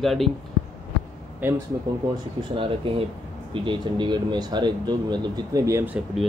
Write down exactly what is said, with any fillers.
regarding AIIMS में कौन कौन से क्वेश्चन आ रखे हैं पीजीआई चंडीगढ़ में, सारे जो भी मतलब जितने भी एम्स है